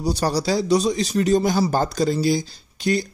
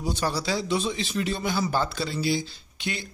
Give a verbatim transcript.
बहुत स्वागत है दोस्तों। इस वीडियो में हम बात करेंगे कि